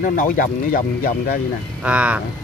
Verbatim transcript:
Nó nổi vòng, nó vòng vòng ra vậy nè. À.